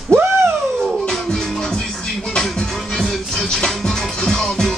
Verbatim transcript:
Woo!